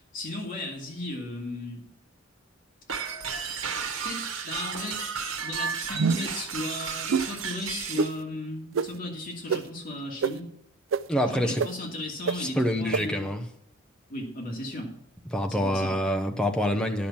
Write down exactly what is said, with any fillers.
Sinon, ouais, vas-y. Euh... C'est un mec dans la suite, soit, soit Corée, soit, soit Corée du Sud, soit Japon, soit Chine. Non, après, là, c'est pas le même budget quand même. Hein. Oui, ah bah c'est sûr. Par rapport à, par rapport à l'Allemagne.